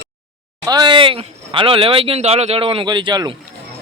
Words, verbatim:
હાલો લેવાઈ ગયું ને તો હાલો ચડવાનું કરી ચાલુ.